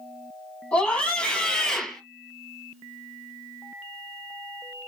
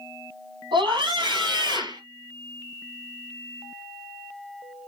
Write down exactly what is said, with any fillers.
(no speech)